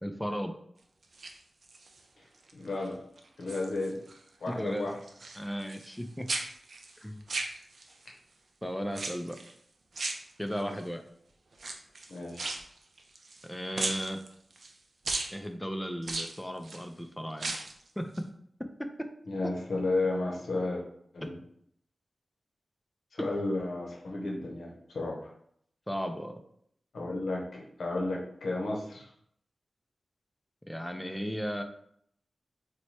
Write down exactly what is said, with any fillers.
الفراغ. لا الغزال. واحد غزال. واحد. ماشي. طب انا هسأل بقى كده واحد واحد. ماشي. آه... ايه الدولة اللي تعرف بأرض الفراعنة؟ يا سلام على السؤال. سؤال صعب جدا يعني بصراحة. صعبة. أقول لك أقول لك مصر. يعني هي